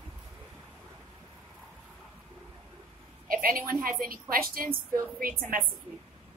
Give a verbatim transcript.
If anyone has any questions, feel free to message me.